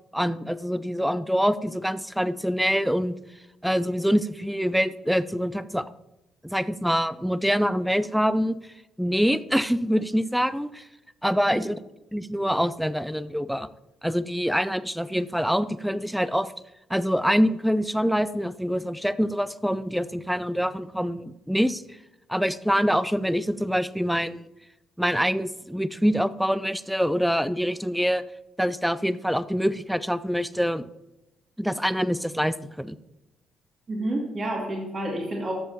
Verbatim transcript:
an, also so die so am Dorf, die so ganz traditionell und äh, sowieso nicht so viel Welt, äh, zu Kontakt zur, sag ich jetzt mal, moderneren Welt haben. Nee, würde ich nicht sagen. Aber ich unterrichte nicht nur AusländerInnen-Yoga. Also die Einheimischen auf jeden Fall auch. Die können sich halt oft, also einige können sich schon leisten, die aus den größeren Städten und sowas kommen, die aus den kleineren Dörfern kommen nicht. Aber ich plane da auch schon, wenn ich so zum Beispiel mein, mein eigenes Retreat aufbauen möchte oder in die Richtung gehe, dass ich da auf jeden Fall auch die Möglichkeit schaffen möchte, dass Einheimische das leisten können. Mhm, ja, auf jeden Fall. Ich finde auch